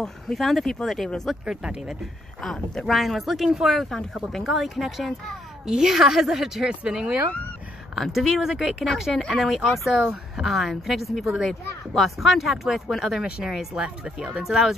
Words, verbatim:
We found the people that David was looking, or not David, um, that Ryan was looking for. We found a couple Bengali connections. Yeah, is that a tourist spinning wheel? Um, David was a great connection, and then we also um, connected some people that they'd lost contact with when other missionaries left the field, and so that was